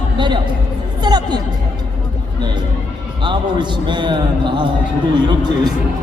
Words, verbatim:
매력 세라핌. 네, 아모리치맨. 아, 저도 이렇게